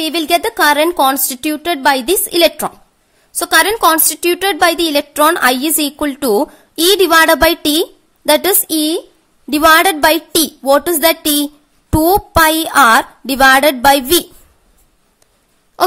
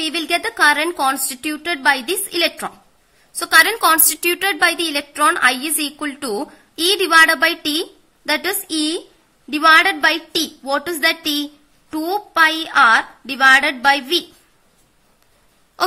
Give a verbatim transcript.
we will get the current constituted by this electron. So current constituted by the electron I is equal to E divided by T, that is E divided by T. What is that T? two pi R divided by V.